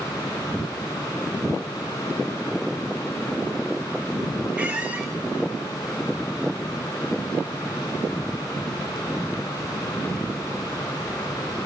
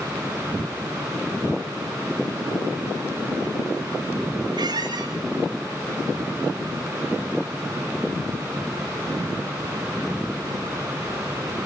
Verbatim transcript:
(no speech)